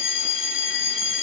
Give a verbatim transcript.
(no speech)